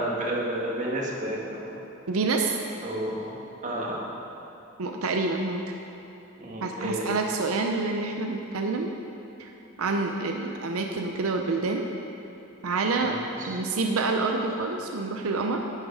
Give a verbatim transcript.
ب- بالنسبة فينوس. اه م- تقريبا ممكن. هس- هسألك سؤال بما ان احنا بنتكلم عن الأماكن وكده والبلدان. تعالى نسيب بقى الأرض خالص ونروح للقمر.